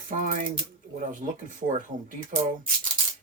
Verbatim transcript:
find what I was looking for at Home Depot.